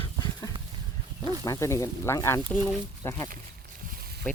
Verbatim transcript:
มาตัวนี้กันหลังอ่านตุ้งนุ่งจะหัก